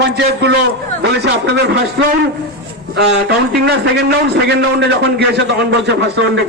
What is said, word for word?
পঞ্চায়েতগুলো বলেছে আপনাদের first round counting না সেকেন্ড রাউন্ড সেকেন্ড রাউন্ডে যখন গিয়েছে তখন বলছে ফার্স্ট রাউন্ডে